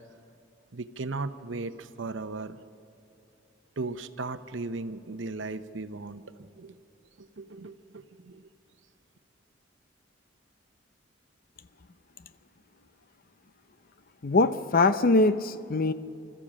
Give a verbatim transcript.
we cannot wait for our to start living the life we want. What fascinates me